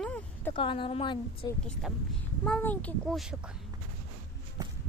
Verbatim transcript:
Ну, така нормальна, це якийсь там маленький кущик.